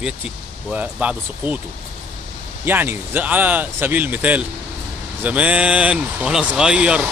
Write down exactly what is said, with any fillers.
وبعد سقوطه. يعني على سبيل المثال زمان وانا صغير